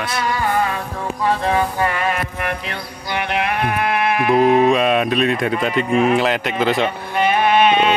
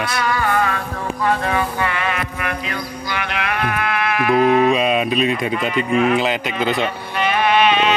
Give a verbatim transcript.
Bu, andelin ini dari tadi ngeledek terus kok.